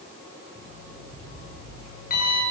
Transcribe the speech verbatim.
(no speech)